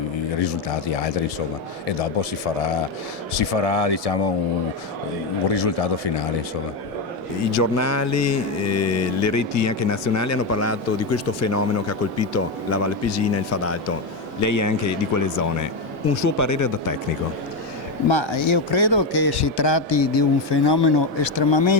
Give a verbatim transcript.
risultati altri, insomma, e dopo si farà, si farà diciamo, un, un risultato finale, insomma. I giornali, eh, le reti anche nazionali hanno parlato di questo fenomeno che ha colpito la Valpesina e il Fadalto. Lei è anche di quelle zone. Un suo parere da tecnico? Ma io credo che si tratti di un fenomeno estremamente